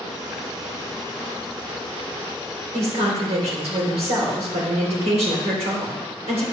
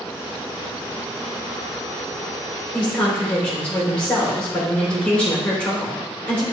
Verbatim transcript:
These contradictions were themselves but an indication of her trouble, and to